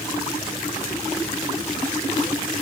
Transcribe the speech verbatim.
(no speech)